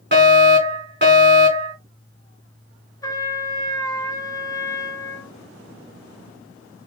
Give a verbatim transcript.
(no speech)